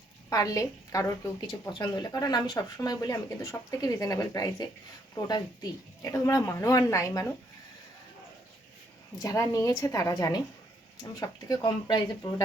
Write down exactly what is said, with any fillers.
পারলে কারোর কেউ কিছু পছন্দ হলে, কারণ আমি সবসময় বলি আমি কিন্তু সব থেকে রিজনেবল প্রাইসে প্রোডাক্ট দিই, এটা তোমরা মানো আর নাই মানো, যারা নিয়েছে তারা জানে আমি সব থেকে কম প্রাইসে প্রোডাক্ট